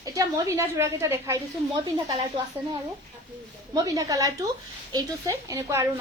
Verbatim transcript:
এতিয়া মই পিন্ধা জোৰাকেইটা দেখাই দিছোঁ মই পিন্ধা কালাৰটো আছে নে আৰু মই পিন্ধা কালাৰটো এইটো চেম এনেকুৱা আৰু